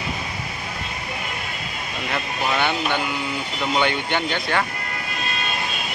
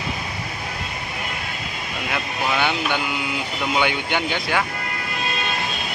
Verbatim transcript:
Dan lihat pepohonan dan sudah mulai hujan guys ya.